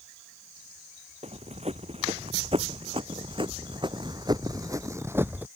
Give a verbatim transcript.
(no speech)